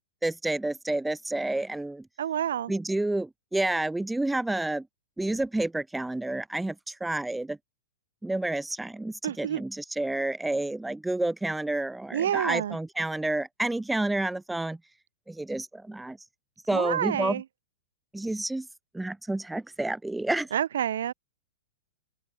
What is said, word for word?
this day, this day, this day, and Oh, wow. we do yeah, we do have a we use a paper calendar. I have tried numerous times to get him to share a, like, Google Calendar or the Yeah. iPhone calendar, any calendar on the phone, but he just will not. So we both Why? he's just not so tech savvy. Okay.